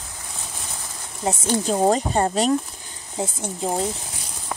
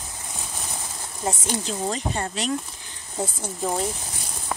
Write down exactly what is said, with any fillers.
Let's enjoy having, let's enjoy